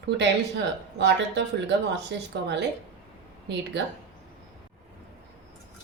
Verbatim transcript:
Two times వాటర్తో ఫుల్గా wash చేసుకోవాలి నీట్గా.